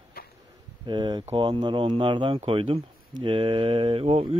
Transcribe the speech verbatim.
E, kovanları onlardan koydum. E, o